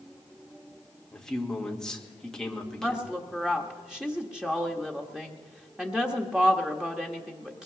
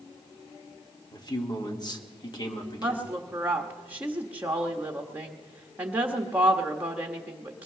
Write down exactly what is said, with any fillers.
In a few moments he came up again. Must look her up. She's a jolly little thing, and doesn't bother about anything but